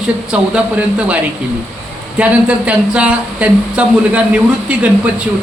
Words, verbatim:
चौदा पर्यंत वारी केली. त्यानंतर त्यांचा त्यांचा मुलगा निवृत्ती गणपत शिव